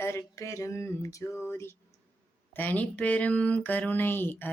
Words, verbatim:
அருட்பெரும் ஜோதி தனிப்பெரும் கருணை